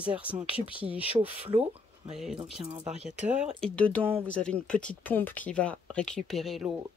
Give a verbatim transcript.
C'est un cube qui chauffe l'eau, et donc il y a un variateur. Et dedans, vous avez une petite pompe qui va récupérer l'eau